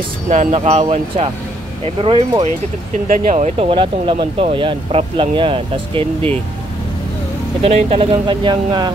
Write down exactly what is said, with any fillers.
na nakawan siya. Eh biruin mo, eh, ito tinda niya, oh. Ito wala tong laman to, yan, prop lang yan, tas candy. Ito na yung talagang kanyang uh,